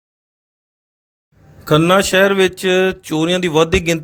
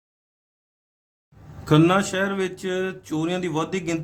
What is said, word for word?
ਖੰਨਾ ਸ਼ਹਿਰ ਵਿੱਚ ਚੋਰੀਆਂ ਦੀ ਵੱਧਦੀ ਗਿਣਤੀ